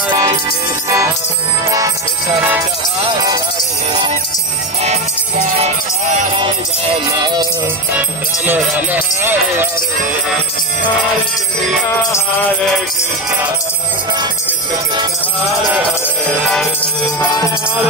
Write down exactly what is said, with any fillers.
Hare Krishna, Krishna Krishna Hare Hare, Hare